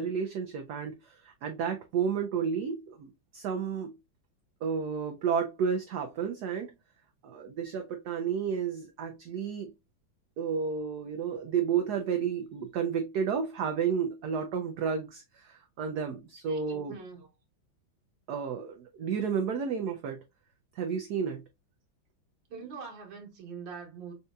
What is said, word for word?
relationship, and at that moment only some uh, plot twist happens, and uh, Disha Patani is actually, uh, you know, they both are very convicted of having a lot of drugs on them. So, Hmm. uh, do you remember the name of it? Have you seen it? No, I haven't seen that movie.